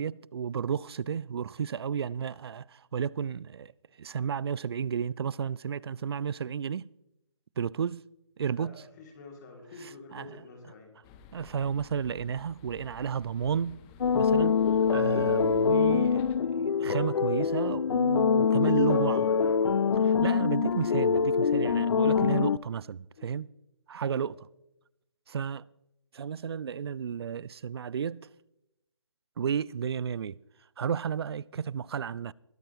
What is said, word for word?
ديّة وبالرخص ده ورخيصة أوي يعني ما وليكن سماعة مية وسبعين جنيه، أنت مثلًا سمعت عن سماعة مية وسبعين جنيه بلوتوث لأ، ما AirPods؟ فيش مية وسبعين ما فيش بلوتوث مية وسبعين. آآ فلو مثلًا لقيناها ولقينا عليها ضمان مثلًا آآ وخامة كويسة وكمان logo ع لأ أنا بادّيك مثال، بادّيك مثال يعني باقول لك اللي هي لقطة مثلًا فاهم؟ حاجة لقطة. ف فمثلًا لقينا ال السماعة ديّة والدنيا مِيَّة، مِيَّة. هاروح أنا بقى إيه كاتب مقال عنها.